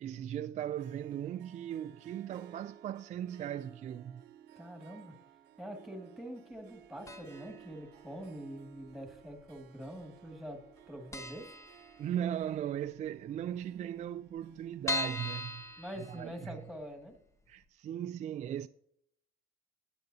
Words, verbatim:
Esses dias eu tava vendo um que o quilo tava quase quatrocentos reais o quilo. Caramba. É aquele, tem um que é do pássaro, né? Que ele come e defeca o grão. Tu já provou desse? Não, não. Esse não tive ainda a oportunidade, né? Mas, mas sabe qual é, né? Sim, sim. Esse